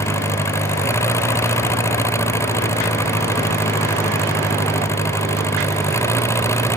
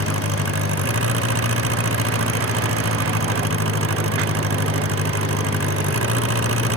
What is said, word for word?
(no speech)